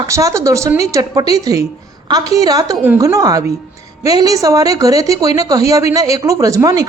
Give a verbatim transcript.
સાક્ષાત દર્શનની ચટપટી થઈ. આખી રાત ઊંઘ ન આવી. વહેલી સવારે ઘરેથી કોઈને કહ્યા વિના એકલું વ્રજમાં નીકળ્યું.